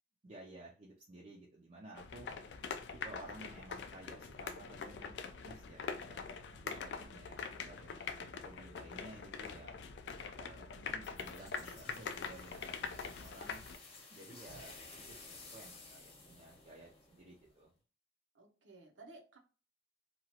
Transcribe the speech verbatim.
gaya hidup sendiri gitu, di mana aku tipe orang yang memang kayak suka banget beraktivitas ya, hobi lainnya gitu ya, mungkin bisa dibilang salah satu hobi yang dilakukan orang. Jadi ya itu sih, aku emang kayak punya gaya sendiri gitu. Oke, tadi Kak